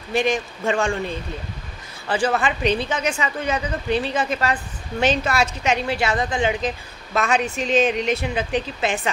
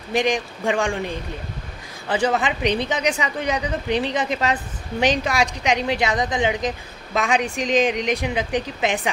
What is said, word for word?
मेरे घर वालों ने एक लिया। और जो बाहर प्रेमिका के साथ हो जाते तो प्रेमिका के पास मेन तो आज की तारीख में ज़्यादातर लड़के बाहर इसीलिए रिलेशन रखते कि पैसा